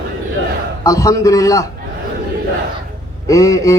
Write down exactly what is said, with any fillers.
আলহামদুলিল্লাহ। এ